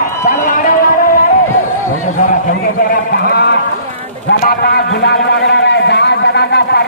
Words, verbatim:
चौकीदारा कहा जनाला गुलाल लागणार आहे. दहा जणांना